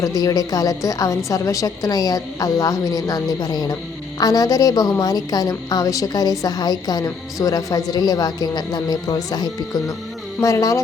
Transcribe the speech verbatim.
പ്രതിയുടെ കാലത്ത് അവൻ സർവശക്തനായ അള്ളാഹുവിന് നന്ദി പറയണം. അനാഥരെ ബഹുമാനിക്കാനും ആവശ്യക്കാരെ സഹായിക്കാനും സൂറ ഫജ്റിലെ വാക്യങ്ങൾ നമ്മെ പ്രോത്സാഹിപ്പിക്കുന്നു. മരണാന